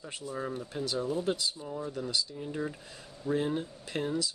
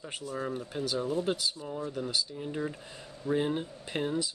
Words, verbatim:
Special arm, the pins are a little bit smaller than the standard R I N pins.